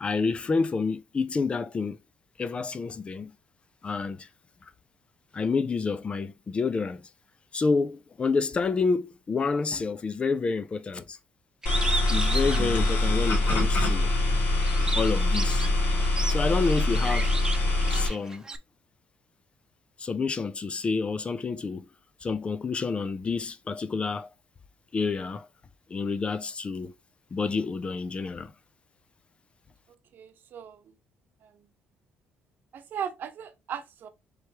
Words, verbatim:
I refrained from eating that thing ever since then, and I made use of my deodorant. So understanding oneself is very, very important. It's very, very important when it comes to all of this. So I don't know if you have some submission to say or something to some conclusion on this particular area in regards to body odor in general. Okay, so um, I still have I still have some